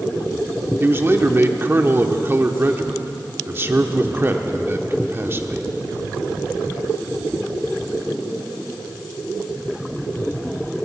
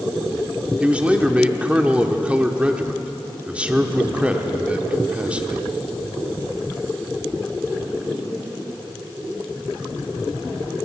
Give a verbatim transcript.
He was later made colonel of a colored regiment and served with credit in that capacity.